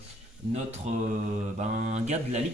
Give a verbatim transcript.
notre euh, ben, un gars de la Ligue